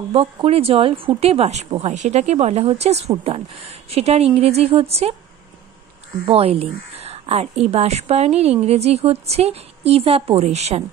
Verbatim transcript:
বক করে জল ফুটে বাষ্প হয়, সেটাকে বলা হচ্ছে স্ফুটন। সেটার ইংরেজি হচ্ছে বয়লিং। আর এই বাষ্পায়নের ইংরেজি হচ্ছে ইভ্যাপোরেশন।